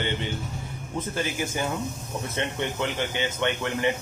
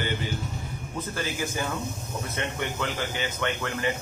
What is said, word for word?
उसी तरीके से हम कोफिशिएंट को इक्वल करके एक्स वाई इक्वल